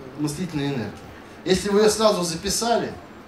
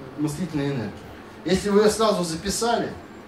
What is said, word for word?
мыслительной энергии. Если вы ее сразу записали,